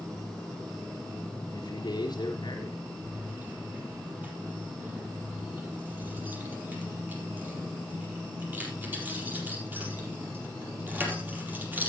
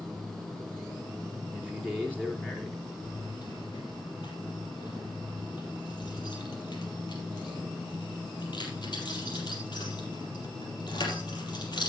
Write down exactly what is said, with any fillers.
In a few days, they were married.